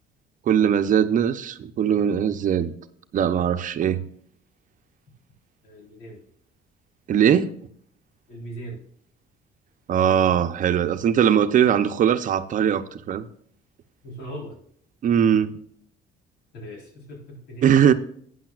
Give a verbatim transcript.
كل ما زاد نقص وكل ما نقص زاد. لا معرفش ايه. الميزان. الايه؟ الميزان. اه حلو، اصل انت لما قلت لي عند الخضار صعبتها لي اكتر، فاهم. مش معقولة. امم. أنا آسف. ماشي.